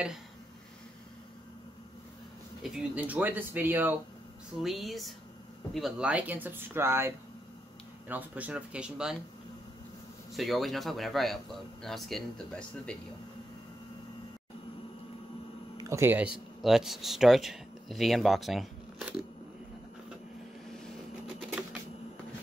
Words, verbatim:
If you enjoyed this video, please leave a like and subscribe, and also push the notification button so you're always notified whenever I upload. Now let's get into the rest of the video. Okay guys, let's start the unboxing.